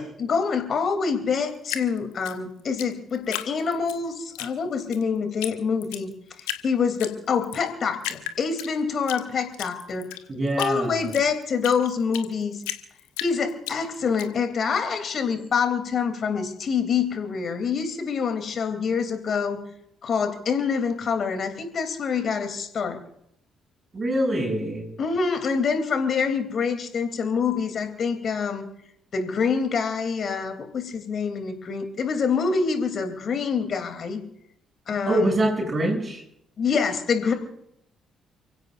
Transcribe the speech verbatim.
Going all the way back to, um, is it with the animals? Uh, what was the name of that movie? He was the, oh, Pet Doctor. Ace Ventura, Pet Doctor. Yeah. All the way back to those movies. He's an excellent actor. I actually followed him from his T V career. He used to be on a show years ago called In Living Color, and I think that's where he got his start. Really? Mm-hmm. And then from there, he branched into movies. I think um, the green guy, uh, what was his name in the green? It was a movie, he was a green guy. Um, oh, was that The Grinch? Yes, the Grinch.